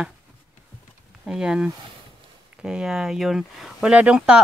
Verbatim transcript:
Ayan. Kaya yun. Wala dong tao.